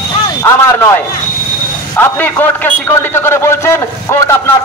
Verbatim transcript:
আমার নয়। আপনি কোর্টকে শিকন্ডিত করে বলছেন কোর্ট আপনার